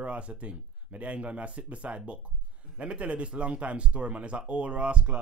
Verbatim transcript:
Ross thing. Me the angle me I sit beside Buck. Let me tell you this long time story, man. It's an old Ross class.